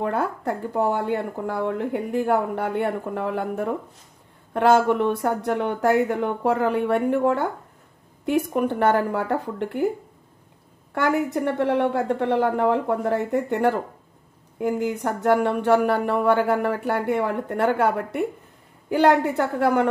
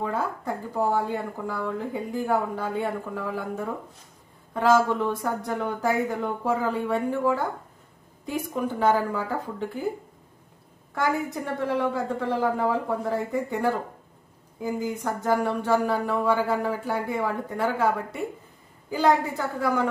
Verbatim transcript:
కూడా తగ్గిపోవాలి అనుకున్న వాళ్ళు, హెల్దీగా ఉండాలి అనుకున్న వాళ్ళందరూ రాగులు, సజ్జలు, తైదలు, కొర్రలు ఇవన్నీ కూడా తీసుకుంటున్నారనమాట ఫుడ్కి. కానీ చిన్నపిల్లలు, పెద్ద పిల్లలు అన్న వాళ్ళు కొందరు అయితే తినరు. ఏంది సజ్జన్నం, జొన్నన్నం, వరగన్నం ఇట్లాంటివి వాళ్ళు తినరు. కాబట్టి ఇలాంటి చక్కగా మనం